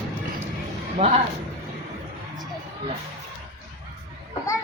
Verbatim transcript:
Ma.